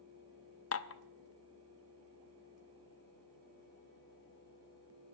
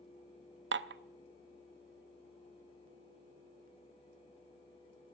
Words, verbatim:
(no speech)